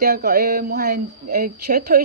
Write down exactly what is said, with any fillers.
tia gọi mua hàng chế thuê